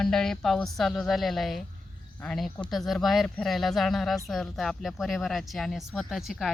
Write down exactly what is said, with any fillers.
मंडळी, पाऊस चालू झालेला आहे आणि कुठं जर बाहेर फिरायला जाणार असेल तर आपल्या परिवाराची आणि स्वतःची काळजी